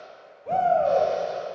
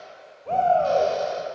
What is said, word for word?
(no speech)